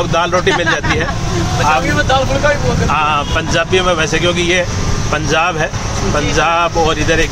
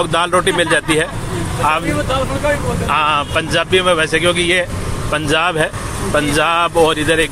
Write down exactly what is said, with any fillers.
दाल रोटी मिल जाती है। पंजाबी में दाल फुल्का भी बोलते हैं। हाँ पंजाबी में वैसे, क्योंकि ये पंजाब है, पंजाब और इधर